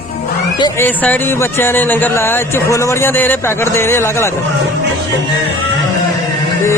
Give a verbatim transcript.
ਤੇ ਇਸ ਸਾਈਡ ਵੀ ਬੱਚਿਆਂ ਨੇ ਲੰਗਰ ਲਾਇਆ। ਇਹ 'ਚ ਫੁੱਲ ਵੜੀਆਂ ਦੇ ਰਹੇ, ਪੈਕਟ ਦੇ ਰਹੇ ਅਲੱਗ ਅਲੱਗ।